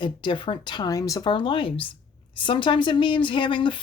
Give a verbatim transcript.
at different times of our lives. Sometimes it means having the